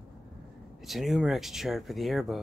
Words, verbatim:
It's an Umarex chart for the airboat.